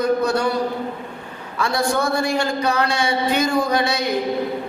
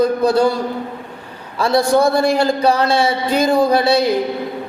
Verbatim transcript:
வைப்பதும் அந்த சோதனைகளுக்கான தீர்வுகளை